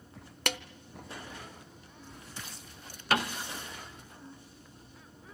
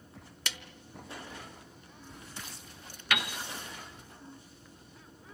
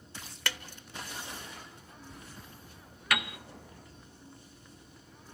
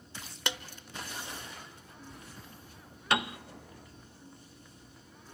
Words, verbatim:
(no speech)